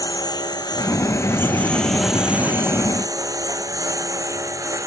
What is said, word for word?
(no speech)